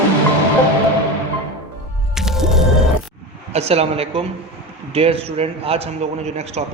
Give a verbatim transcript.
अस्सलाम वालेकुम dear student, आज हम लोगों ने जो नेक्स्ट टॉपिक